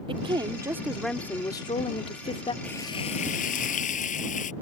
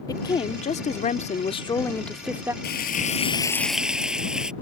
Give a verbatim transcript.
It came just as Remsen was strolling into Fifth Avenue.